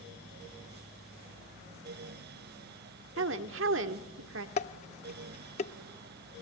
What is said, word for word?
Helen, Helen, he cried.